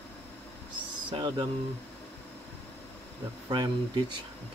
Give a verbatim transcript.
seldom the frame ditch